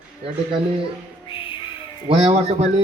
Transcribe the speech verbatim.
या ठिकाणी वह्या वाटपाने